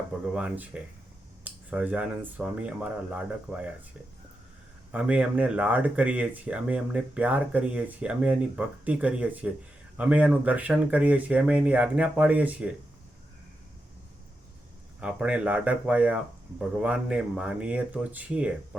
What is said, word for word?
ભગવાન છે. સહજાનંદ સ્વામી અમારા લાડકવાયા છે. અમે એમને લાડ કરીએ છીએ, અમે એમને પ્યાર કરીએ છીએ, અમે એની ભક્તિ કરીએ છીએ, અમે એનું દર્શન કરીએ છીએ, અમે એની આજ્ઞા પાડીએ છીએ. આપણે લાડકવાયા ભગવાનને માનીએ તો છીએ,